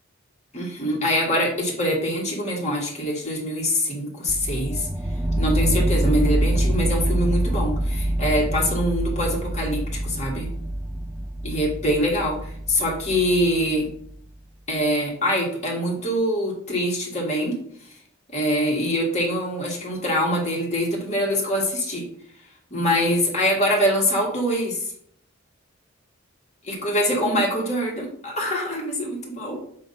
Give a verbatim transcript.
Uhum. Aí agora, é, tipo, ele é bem antigo mesmo, eu acho que ele é de dois mil e cinco, seis. Não tenho certeza, mas ele é bem antigo, mas é um filme muito bom. É, passa num mundo pós-apocalíptico, sabe? E é bem legal. Só que, é, ai, é muito triste também. É, e eu tenho, acho que um trauma dele desde a primeira vez que eu assisti. Mas aí agora vai lançar o dois. E vai ser com o Michael Jordan. Ai, vai ser muito bom.